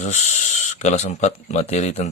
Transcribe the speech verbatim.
Khusus kelas empat materi tentang